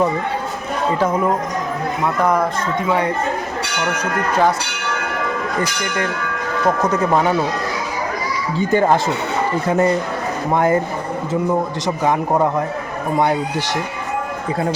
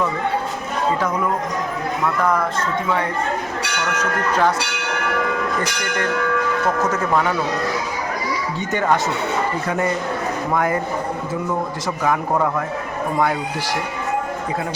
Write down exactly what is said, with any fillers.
হবে। এটা হলো মাতা সতী মায়ের সরস্বতী ট্রাস্ট এস্টেটের পক্ষ থেকে বানানো গীতের আসর। এখানে মায়ের জন্য যেসব গান করা হয় ও মায়ের উদ্দেশ্যে এখানে